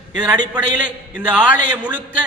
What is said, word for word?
இதன் அடிப்படையிலே இந்த ஆலயம் முழுக்க